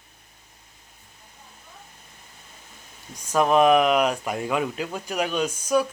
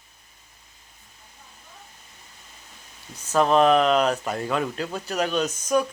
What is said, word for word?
সাবাস, তাই ঘর উঠে পড়ছে দেখো, শোক